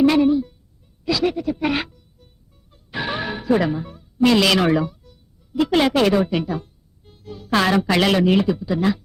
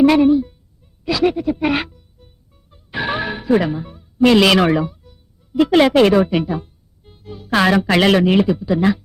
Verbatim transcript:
విన్నానని కృష్ణయ్యతో చెప్తారా? చూడమ్మా, మేం లేనోళ్ళం, దిక్కులేక ఏదో తింటాం. కారం కళ్ళల్లో నీళ్లు తిప్పుతున్నా